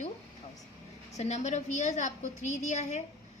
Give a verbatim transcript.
Two thousand. So number of years आपको three दिया है,